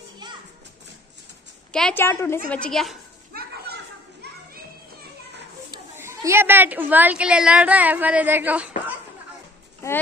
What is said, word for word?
क्या चार टूटने से बच गया। ये बैट बॉल के लिए लड़ रहा है, पर देखो